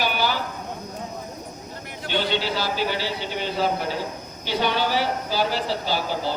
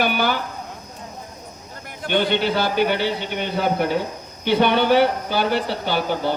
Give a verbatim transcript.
जो सिटी साहब भी खड़े, सिटी में साहब खड़े, किसानों में कार्रवाई तत्काल करवाओ।